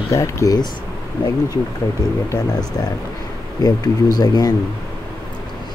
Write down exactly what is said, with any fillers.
In that case, magnitude criteria tell us that we have to use again